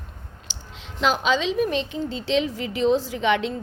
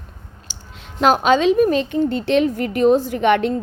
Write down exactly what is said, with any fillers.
Now I will be making detailed videos regarding